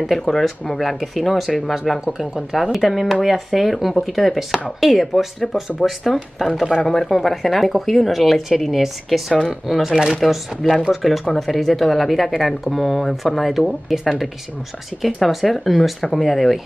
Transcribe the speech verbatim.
El color es como blanquecino, es el más blanco que he encontrado. Y también me voy a hacer un poquito de pescado. Y de postre, por supuesto, tanto para comer como para cenar, me he cogido unos lecherines, que son unos heladitos blancos que los conoceréis de toda la vida, que eran como en forma de tubo y están riquísimos. Así que esta va a ser nuestra comida de hoy.